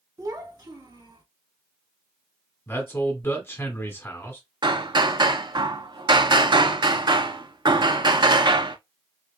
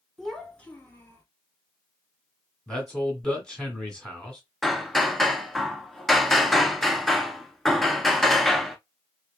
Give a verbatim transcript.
That's old Dutch Henry's house.